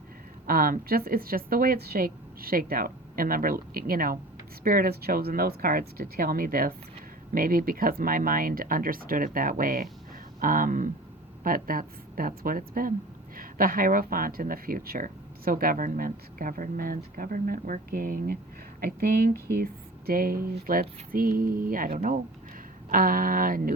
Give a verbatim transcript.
Um, just it's just the way it's shake, shaked out. And the, you know, Spirit has chosen those cards to tell me this. Maybe because my mind understood it that way. Um, but that's that's what it's been. The Hierophant in the future. So government, government, government working. I think he stays. Let's see. I don't know. Uh, new